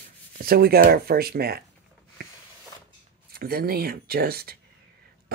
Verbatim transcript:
So we got our first mat. Then they have just